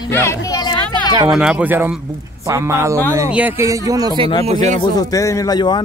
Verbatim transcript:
Como no me pusieron pamado, y es que yo no sé cómo es eso. Como no me pusieron, puso ustedes, mira la Joana.